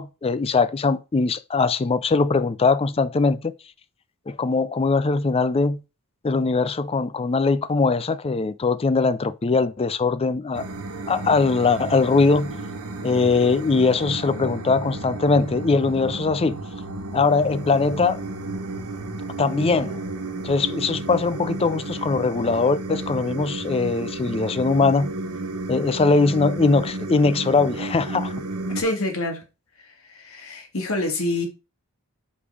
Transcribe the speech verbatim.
eh, Isaac Asimov se lo preguntaba constantemente, eh, cómo, cómo iba a ser el final de, del universo con, con una ley como esa, que todo tiende a la entropía, al desorden, a, a, al, al ruido, eh, y eso se lo preguntaba constantemente, y el universo es así. Ahora, el planeta también. Entonces, eso es para ser un poquito justos con los reguladores, con la misma eh, civilización humana. Eh, esa ley es ino, inox, inexorable. Sí, sí, claro. Híjole, sí.